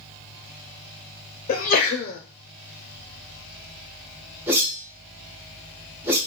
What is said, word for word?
(no speech)